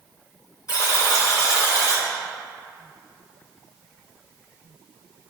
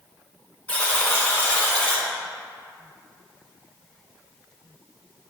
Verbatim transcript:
(no speech)